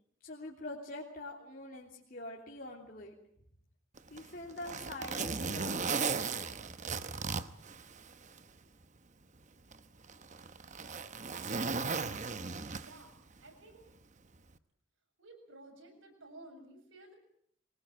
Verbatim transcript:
So we project our own insecurity onto it. We fill the silence. Yeah, I think we project the tone we feel